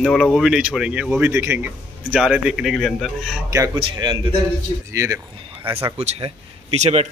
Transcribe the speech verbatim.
वाला वो भी नहीं छोड़ेंगे, वो भी देखेंगे। जा रहे देखने के लिए अंदर क्या कुछ है अंदर। ये देखो ऐसा कुछ है, पीछे बैठ